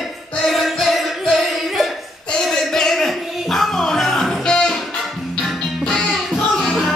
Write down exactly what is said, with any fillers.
baby, baby, baby, baby, baby, I'm on.